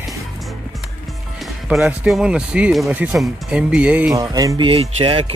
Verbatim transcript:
But I still want to see if I see some N B A uh, N B A jacket.